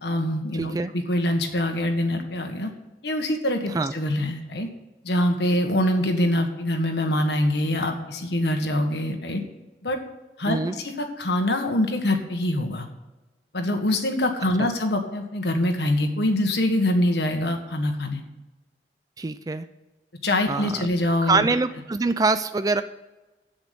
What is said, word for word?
You know ठीक है। कभी कोई लंच पे आ गया, डिनर पे आ गया। ये उसी तरह के हाँ, फेस्टिवल हैं, राइट? जहाँ पे ओणम के दिन आपके घर में मेहमान आएँगे या आप किसी के घर जाओगे, राइट? बट हर हुँ, किसी का खाना उनके घर पे ही होगा। मतलब उस दिन का खाना अच्छा, सब अपने-अपने घर में खाएँगे, कोई दूसरे के घर नहीं जाएगा खाना खाने। ठीक है। तो चाय के लिए हाँ, चले जाओ या खाने में कुछ उस दिन ख़ास वग़ैरह